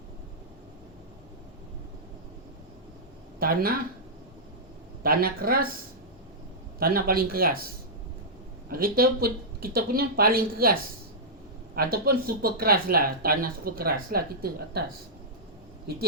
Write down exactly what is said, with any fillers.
Tanah, tanah keras, tanah paling keras. Kita kita punya paling keras ataupun super keras lah, tanah super keras lah kita atas. Kita